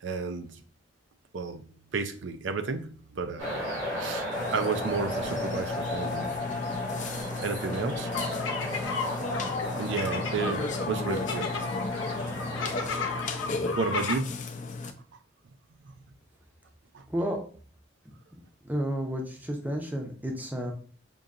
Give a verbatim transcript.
and well, basically everything. But uh, I was more of a supervisor than anything else. And yeah, it was really good. What about you? Well, uh, what you just mentioned, it's uh,